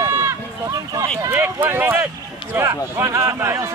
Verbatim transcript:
Nick, one minute. Yeah, one hard, mate.